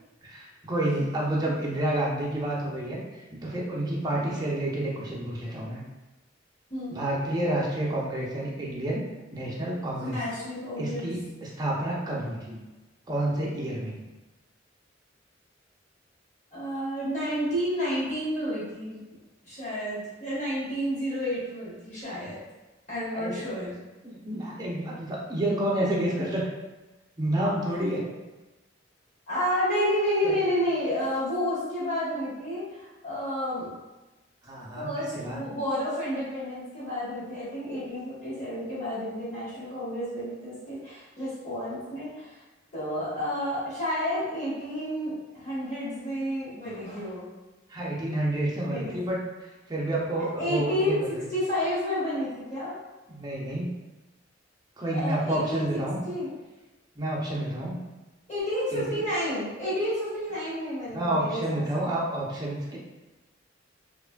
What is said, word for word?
कोई नहीं, अब जब इंदिरा गांधी की बात हो गई है, तो फिर उनकी पार्टी से रिलेटेड एक क्वेश्चन पूछ लेता हूँ मैं। हम्म। भारतीय राष्ट्रीय कांग्रेस यानी इंडियन नेशनल कांग्रेस, नेशनल इसकी कांग्रेस। स्थापना कब हुई थी, कौन से ईयर में? नाइनटीन नाइनटीन में हुई थी शायद, या नाइनटीन ज़ीरो एट में हुई थी शायद। आई एम नॉट अरे श्योर। ना, एक बात बताओ, ईयर कौन ऐसे गेस कर सकता है? नाम थोड़ी है। आ, नहीं नहीं नहीं नहीं नहीं नहीं, अ, वो उसके बाद हुई थी। हाँ हाँ, किसके फर्स्ट बाद? वॉर ऑफ इंडिपेंडेंस के बाद हुई थी, I think eighteen fifty seven के बाद इंडियन नेशनल कांग्रेस बनी थी उसके रिस्पॉन्स में। तो अ, शायद एटीन हंड्रेड्स में बनी थी वो। हाँ, एटीन हंड्रेड से बनी थी, बट फिर भी आपको वो ये एटीन पता। सिक्सटी फाइव में बनी थी क्या? नहीं नहीं, कोई नहीं, मैं आपको ऑप्शन देता हूँ। Eighteen sixty. मैं ऑप्शन देता हूँ। इस eighteen fifty nine, eighteen fifty nine में मैं बनी थी ऑप्शन देता हूँ, आप ऑप्शन के